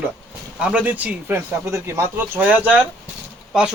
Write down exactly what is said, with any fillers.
আমরা দিচ্ছি ফ্রেন্ডস আপনাদেরকে মাত্র ছয় হাজার